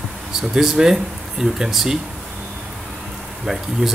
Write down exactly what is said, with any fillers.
So this way you can see like user